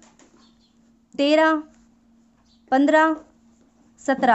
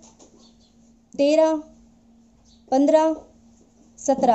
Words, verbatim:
तेरह, पंद्रह, सत्रह